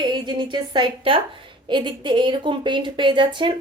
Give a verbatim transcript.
এই যে নিচের সাইডটা এদিক দিয়ে এইরকম প্রিন্ট পেয়ে যাচ্ছেন।